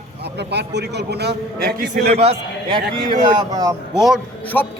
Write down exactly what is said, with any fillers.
আপনার পাঠ পরিকল্পনা, একই সিলেবাস, একই বোর্ড, সব